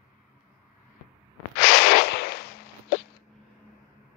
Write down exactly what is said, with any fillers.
(no speech)